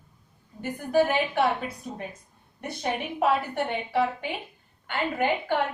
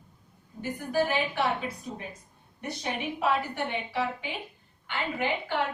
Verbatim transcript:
This is the red carpet, students. This shedding part is the red carpet, and red carpet